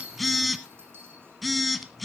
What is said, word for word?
(no speech)